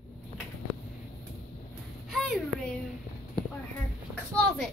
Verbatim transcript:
Hey, room or her closet.